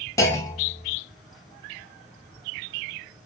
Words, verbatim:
(no speech)